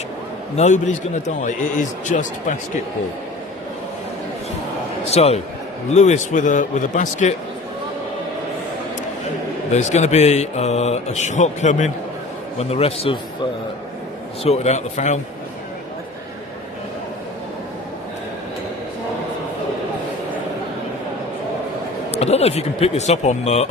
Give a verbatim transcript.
Nobody's going to die. It is just basketball. So, Lewis with a with a basket. There's going to be uh, a shot coming when the refs have uh, sorted out the foul. I don't know if you can pick this up on. Uh,